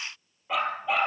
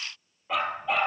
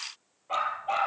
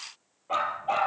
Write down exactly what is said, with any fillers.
(no speech)